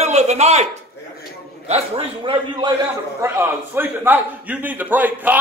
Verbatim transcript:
middle of the night. That's the reason whenever you lay down to uh, sleep at night, you need to pray, God.